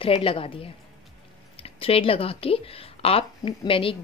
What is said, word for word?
Thread लगा दिया है। थ्रेड लगा के आप मैंने